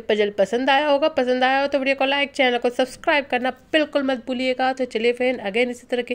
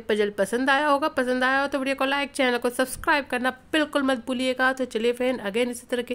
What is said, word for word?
Puzzle पसंद आया होगा, पसंद आया हो तो वीडियो को लाइक, चैनल को सब्सक्राइब करना बिल्कुल मत भूलिएगा। तो चलिए फ्रेंड, अगेन इसी तरह के